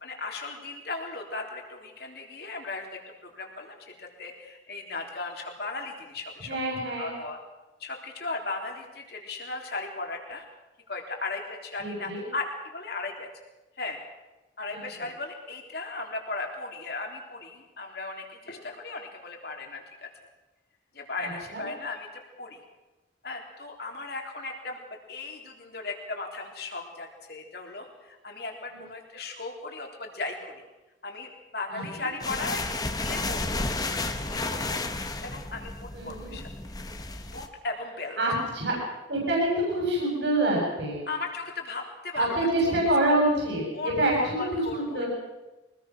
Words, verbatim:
মানে আসল দিনটা হলো, তারপরে একটা উইকেন্ডে গিয়ে আমরা একটা প্রোগ্রাম করলাম। সেটাতে এই নাচ গান সব বাঙালি জিনিস হবে, হ্যাঁ, সবকিছু হ্যাঁ। খাওয়া-দাওয়া সবকিছু। আর বাঙালির যে ট্র্যাডিশনাল শাড়ি পরাটা, কি কয় এটা? আড়াই প্যাচ জি, শাড়ি না, জি। আর কি বলে? আড়াই প্যাচ। হ্যাঁ, আড়াই প্যাচ আচ্ছা। শাড়ি বলে। এইটা আমরা পরা পরি, আমি পরি। আমরা অনেকে চেষ্টা করি, অনেকে বলে পারে না, ঠিক আছে। যে পারে না সে আচ্ছা। পারে না, আমি এটা পড়ি। হ্যাঁ? তো আমার এখন একটা এই দুই দিন ধরে একটা মাথার মধ্যে শখ জাগছে। এটা হলো, আমি একবার কোনো একটা শো করি অথবা যাই করি, আমি বাঙালি শাড়ি পরা এবং আমি বুট পরবো এর সাথে। বুট এবং বেল্ট। আচ্ছা, এটা কিন্তু খুব সুন্দর লাগবে। আমার চোখে তো ভাবতে ভালো আপনার লাগছে চেষ্টা জিনিসটা। করা উচিত। এটা করব, একদম আমি খুব করব। সুন্দর।